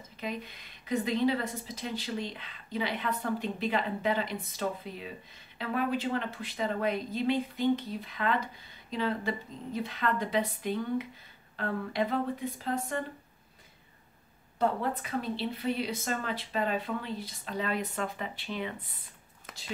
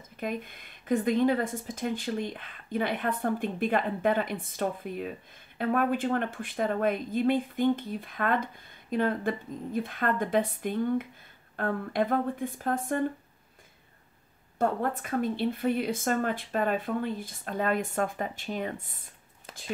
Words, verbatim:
okay? Because the universe is potentially, you know, it has something bigger and better in store for you. And why would you want to push that away? You may think you've had, you know, the you've had the best thing um, ever with this person, but what's coming in for you is so much better if only you just allow yourself that chance.